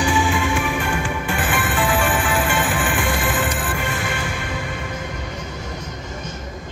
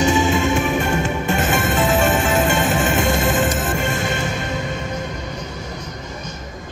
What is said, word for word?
(no speech)